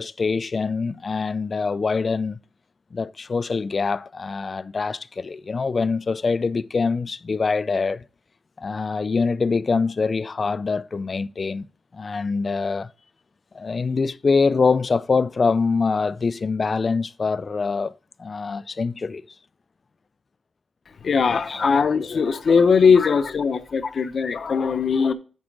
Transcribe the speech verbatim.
station and uh, widen that social gap uh, drastically. You know, when society becomes divided, uh, unity becomes very harder to maintain. And uh, in this way, Rome suffered from uh, this imbalance for uh, uh, centuries. Yeah, and so slavery is also affected the economy